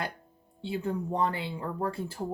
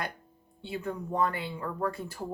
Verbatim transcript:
you've been wanting or working towards